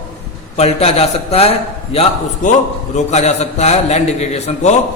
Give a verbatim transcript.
पलटा जा सकता है या उसको रोका जा सकता है, लैंड डिग्रेडेशन को